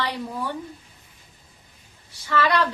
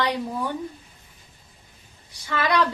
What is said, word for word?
diamond Sara